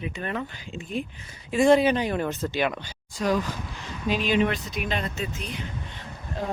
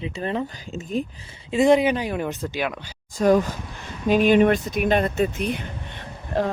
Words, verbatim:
ഇട്ട് വേണം എനിക്ക് ഇത് കറിയാൻ ആ യൂണിവേഴ്സിറ്റിയാണ്. സോ ഞാൻ യൂണിവേഴ്സിറ്റീൻ്റെ അകത്തെത്തി.